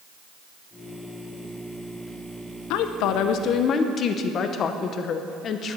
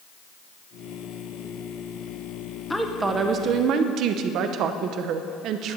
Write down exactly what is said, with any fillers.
I thought I was doing my duty by talking to her and